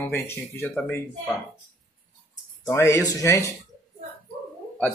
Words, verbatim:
Um ventinho aqui já tá meio pá. Então é isso, gente.